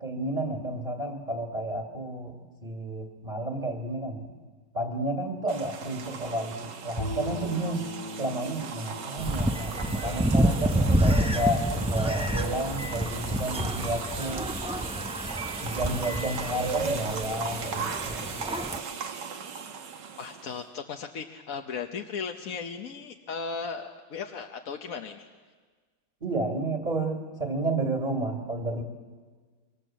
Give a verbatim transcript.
keinginan ya, kalau misalkan kalau kayak aku si malam kayak gini kan, paginya kan itu agak prinsip kalau lahan kan bingung selama ini karena sekarang kan udah udah udah pulang dari jam waktu jam dua jam malam ya. Wah cocok Mas Sakti, uh, berarti freelance-nya ini uh, W F H atau gimana ini? Iya, ini aku seringnya dari rumah kalau dari